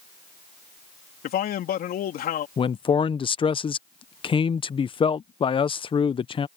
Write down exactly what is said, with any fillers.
If I am but an old hound. When foreign distresses came to be felt by us through the channel.